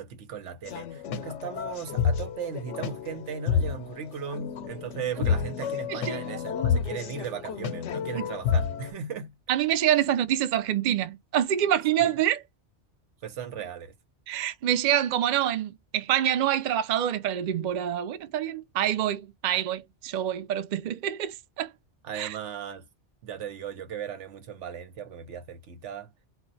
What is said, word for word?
típico en la tele. Porque estamos a tope, necesitamos gente, no nos llega un currículum. Entonces, porque la gente aquí en España en esa época se quieren ir de vacaciones, no quieren trabajar. A mí me llegan esas noticias argentinas, así que imagínate. Pues son reales. Me llegan como no, en España no hay trabajadores para la temporada. Bueno, está bien, ahí voy, ahí voy, yo voy para ustedes. Además, ya te digo, yo que veraneo mucho en Valencia, porque me pilla cerquita.